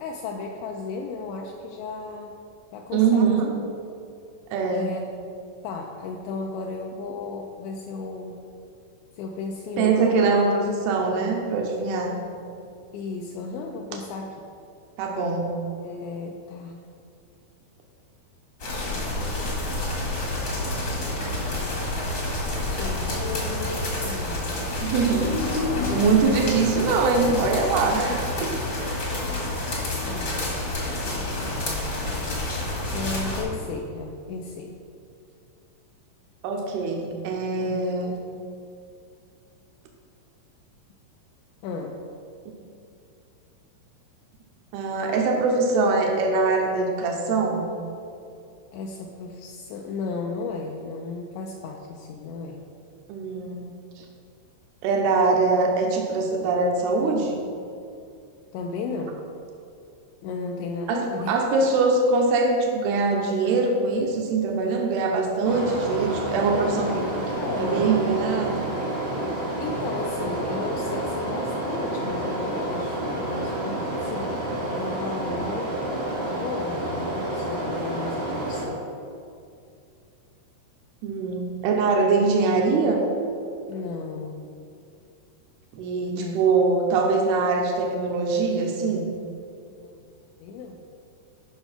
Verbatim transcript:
É, saber fazer, né? Eu acho que já, já consegue. Uhum. É, É, tá, então agora eu vou ver se eu, se eu penso em pensa aqui outra. na profissão, né? Pra adivinhar. Isso, aham, vou pensar aqui. Tá bom. É, tá. Deixa eu pensar. Muito difícil não, hein? Olha lá. Hum, pensei, já, pensei. Ok. É, Hum, ah, essa profissão é, é na área da educação? essa profissão. Não, não é. Não, não faz parte, assim, não é. Hum, é da área, é tipo da da área de saúde? Também não. Mas não tem nada As, a as ver. pessoas conseguem, tipo, ganhar dinheiro com isso, assim, trabalhando, ganhar bastante dinheiro? Tipo, é uma profissão que, que é bem remunerada? Então, assim, eu não sei se bastante, mas eu acho, acho que sim. Ela não, não é uma pessoa que ganha mais do que o salário. Hum, é na área da engenharia? Não, E, não, tipo, talvez na área de tecnologia, assim? também não.